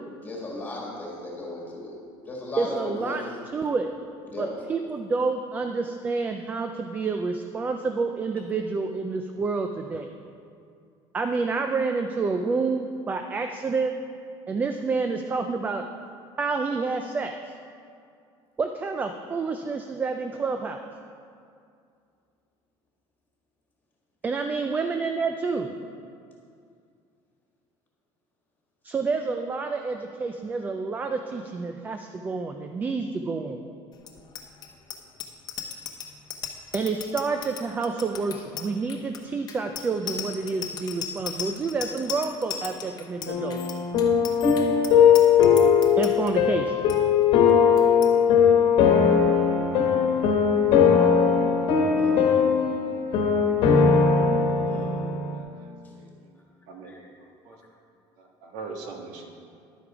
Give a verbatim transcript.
There's a lot of things that go into it. There's a lot it's of a lot to it. Yeah. But people don't understand how to be a responsible individual in this world today. I mean, I ran into a room by accident, and this man is talking about how he has sex. What kind of foolishness is that in Clubhouse? And I mean women in there too. So there's a lot of education, there's a lot of teaching that has to go on, that needs to go on. And it starts at the house of worship. We need to teach our children what it is to be responsible. You got some grown folk out there committing adultery and fornication. I heard something